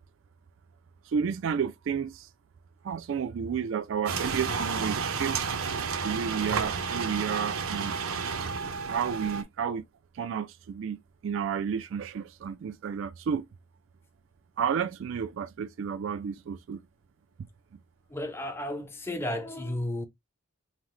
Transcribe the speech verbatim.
So these kind of things are some of the ways that our earliest memories shape the way we are, who we are, and how we how we turn out to be in our relationships and things like that. So I would like to know your perspective about this also. Well, I, I would say that you